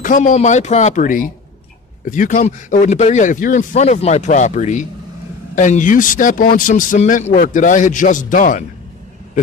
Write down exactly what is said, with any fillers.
come on my property, if you come, or better yet, if you're in front of my property and you step on some cement work that I had just done,